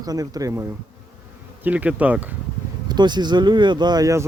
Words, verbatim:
Не втримаю. Тільки так. Хтось ізолює, да, я